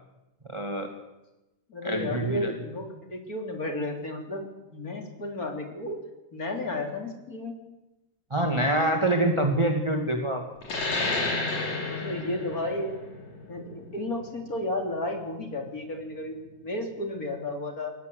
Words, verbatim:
अरे यार ये एलबीडी रहती है। लोग ऐसे क्यों निबट रहते हैं, मतलब नए स्कूल वाले को नया नया आया था ना स्कूल में। हाँ नया आया था लेकिन तब भी एटीट्यूड देखो आप। तो ये तो भाई इन लोग से तो यार लड़ाई हो ही जाती है कभी ना कभी। मेरे स्कूल में भी ऐसा हुआ था।